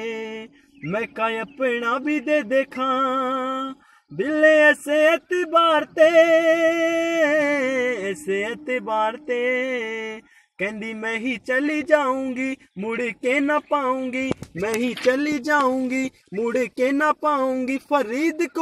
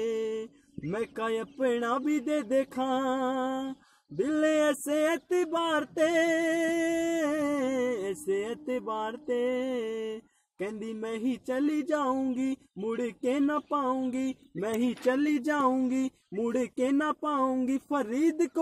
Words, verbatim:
मैं का अपना भी दे देखा दिल ऐसे एतबार ते ऐसे एतबार ते कहंदी मैं ही चली जाऊंगी मुड़ के ना पाऊंगी मैं ही चली जाऊंगी मुड़ के ना पाऊंगी फरीद को